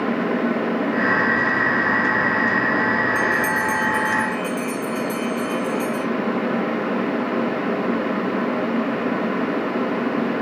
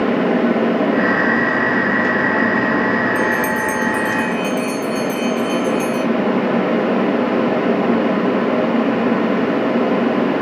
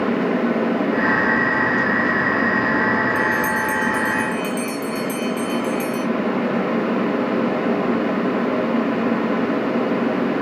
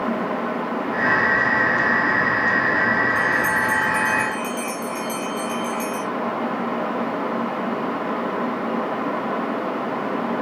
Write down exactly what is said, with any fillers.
(no speech)